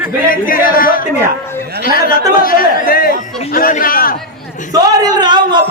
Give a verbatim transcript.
சோறு இல்ல